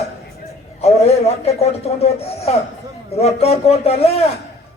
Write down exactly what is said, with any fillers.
ಅವ್ರೇ ರೊಕ್ಕ ಕೊಟ್ಟು ತಗೊಂಡು ಹೋಗ್ತಾರ, ರೊಕ್ಕ ಕೊಟ್ಟಲ್ಲ